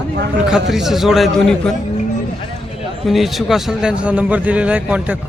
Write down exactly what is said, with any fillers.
खात्रीचे जोड आहे दोन्ही पण. कुणी इच्छुक असेल त्यांचा नंबर दिलेला आहे, कॉन्टॅक्ट